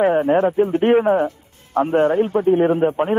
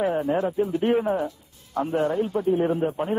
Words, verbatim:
நேரத்தில் திடீரென அந்த ரயில் பெட்டியில் இருந்த பனிரெண்டு